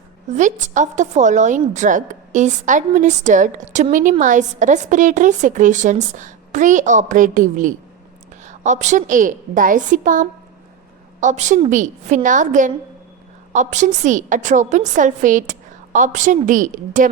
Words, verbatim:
Which of the following drug is administered to minimize respiratory secretions pre-operatively? Option A, diazepam. Option B, Phenergan. Option C, atropine sulfate. Option D,